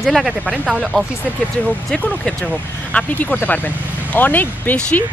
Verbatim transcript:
যে লাগাতে পারেন, তাহলে অফিসের ক্ষেত্রে হোক, যে কোনো ক্ষেত্রে হোক, আপনি কি করতে পারবেন? অনেক বেশি